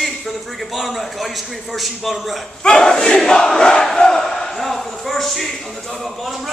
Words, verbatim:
sheet for the freaking bottom rack. All you scream first sheet, bottom rack. First sheet, bottom rack! Now for the first sheet on the dugout bottom rack.